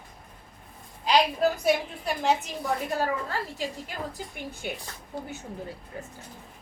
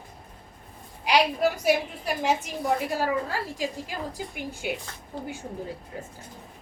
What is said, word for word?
একদম same to same matching body colour ওড়না, নিচের দিকে হচ্ছে পিঙ্ক শেড, খুবই সুন্দর এই ড্রেসটা।